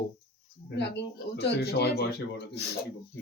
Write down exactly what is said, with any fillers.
Blogging চলছে, সবাই বয়সে বড়, তুই বেশি বকছিস।